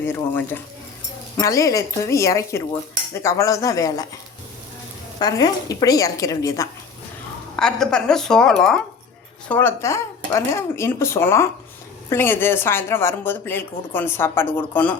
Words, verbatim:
தூவிடுவோம், கொஞ்சம் மல்லியில தூவி இறக்கிடுவோம். இதுக்கு அவ்வளோதான் வேலை. பாருங்கள், இப்படியே இறக்கிற வேண்டியது தான். அடுத்து பாருங்கள், சோளம் சோளத்தை பாருங்கள், இனிப்பு சோளம். பிள்ளைங்க இது சாயந்தரம் வரும்போது பிள்ளைகளுக்கு கொடுக்கணும், சாப்பாடு கொடுக்கணும்.